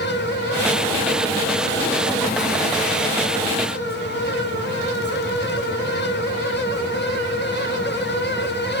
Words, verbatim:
(no speech)